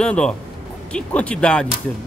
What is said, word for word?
Ó, que quantidade,